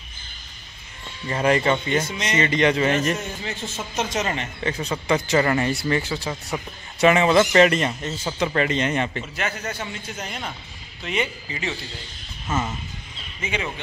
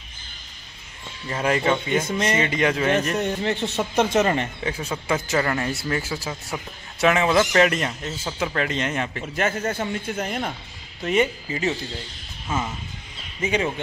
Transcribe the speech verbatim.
गहराई काफी है। सीढ़ियाँ जो है ये इसमें एक सौ सत्तर चरण है। एक सौ सत्तर चरण है इसमें। एक सौ सत्तर चरण का मतलब पैड़ियाँ, एक सौ सत्तर पैड़ियाँ हैं यहाँ पे। और जैसे जैसे हम नीचे जाएंगे ना तो ये सीढ़ी होती जाएगी। हाँ दिख रहे हो क्या?